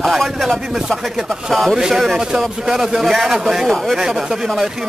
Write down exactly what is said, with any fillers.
הפועל תל אביב משחקת עכשיו. בוא נשאר עם המצב המסוכן הזה, רק דבור, אוהב את המצבים הנייחים